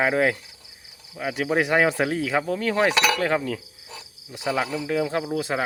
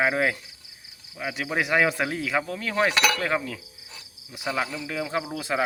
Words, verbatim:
ด้วยอาจจะบริษัทออสเตรเลียครับว่ามีห้อยเซ็กเลยครับนี่สลักเดิมๆครับรูสลัก